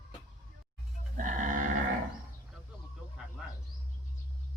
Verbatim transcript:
เราก็มาโจ๊กขันมาก